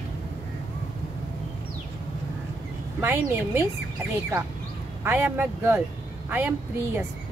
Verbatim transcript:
My name is Rekha. I am a girl. I am three years.